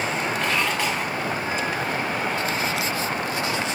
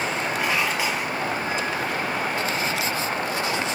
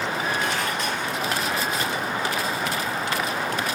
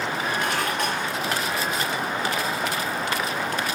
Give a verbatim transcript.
(no speech)